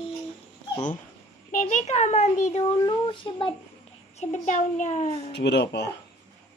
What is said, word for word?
Hmm? Bebe, kau mandi dulu sebab sebelumnya. Sebelum apa?